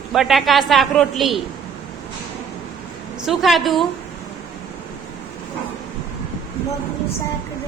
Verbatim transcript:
બટાકા શાક રોટલી. શું ખાધું?